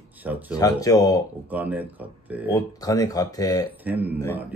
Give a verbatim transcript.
社長、社長お金家庭、お金家庭、天満